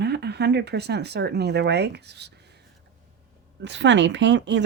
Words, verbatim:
not one hundred percent certain either way. It's funny, paint either